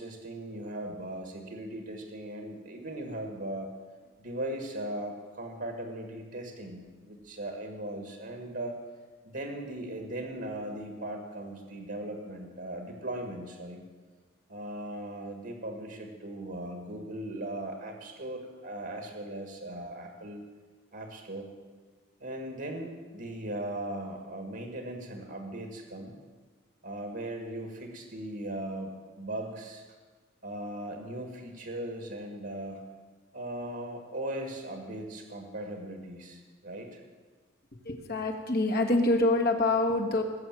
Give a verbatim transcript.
testing, you have uh, security testing, and even you have uh, device uh, compatibility testing, which uh, involves, and uh, then the then uh, the part comes the development uh, deployment. Sorry, uh, they publish it to uh, Google uh, App Store uh, as well as uh, Apple App Store, and then the uh, uh, maintenance and updates come, uh, where you fix the uh, bugs, uh, new features, and uh, uh, O S updates compatibilities, right? Exactly. I think you told about the